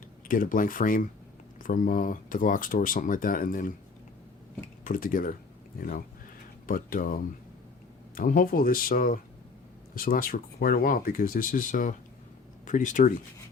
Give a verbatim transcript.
get a blank frame from uh, the Glock store or something like that, and then put it together, you know. But um, I'm hopeful this uh, this will last for quite a while, because this is uh, pretty sturdy.